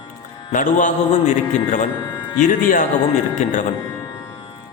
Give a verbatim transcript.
நடுவாகவும் இருக்கின்றவன், இறுதியாகவும் இருக்கின்றவன்.